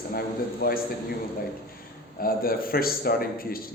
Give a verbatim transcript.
And I would advise that you like uh, the fresh starting PhD